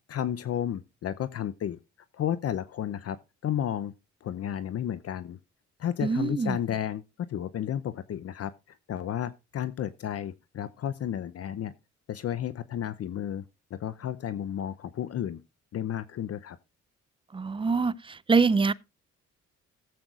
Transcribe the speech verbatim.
คำชมแล้วก็คำติ เพราะว่าแต่ละคนนะครับก็มองผลงานเนี่ยไม่เหมือนกัน ถ้าเจอือคำวิจารมณ์แรงก็ถือว่าเป็นเรื่องปกตินะครับ แต่ว่าการเปิดใจรับข้อเสนอแนะเนี่ยจะช่วยให้พัฒนาฝีมือแล้วก็เข้าใจมุมมองของผู้อื่นได้มากขึ้นด้วยครับ อ๋อแล้วอย่างเงี้ย